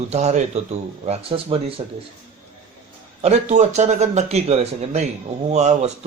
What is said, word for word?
સુધારે તો તું રાક્ષસ બની શકે છે. અને તું અચાનક જ નક્કી કરે છે કે નહીં, હું આ વસ્તુ